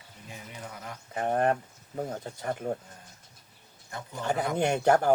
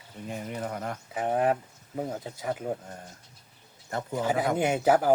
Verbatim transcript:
เป็นไงนี่แล้วนะ ครับมึงเอาชัดๆเลยจับพวกอันนี้ให้จับเอา